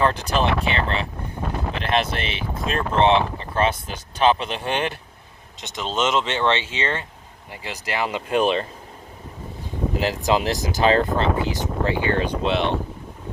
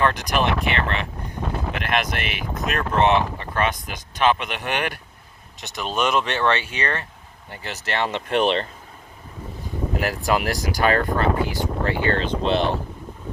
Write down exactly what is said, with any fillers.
hard to tell on camera, but it has a clear bra across the top of the hood, just a little bit right here, that goes down the pillar, and then it's on this entire front piece right here as well.